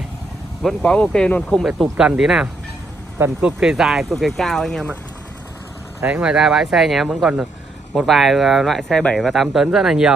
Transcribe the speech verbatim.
Vẫn quá ok luôn, không phải tụt cần tí nào. Cần cực kỳ dài, cực kỳ cao anh em ạ. Đấy, ngoài ra bãi xe nhà em vẫn còn một vài loại xe bảy và tám tấn rất là nhiều.